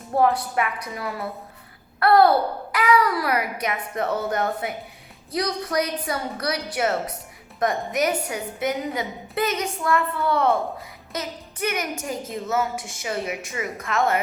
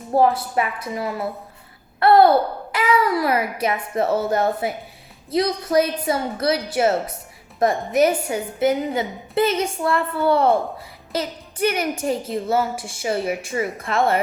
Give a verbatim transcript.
washed back to normal. "Oh, Elmer," gasped the old elephant. "You've played some good jokes, but this has been the biggest laugh of all. It didn't take you long to show your true colors."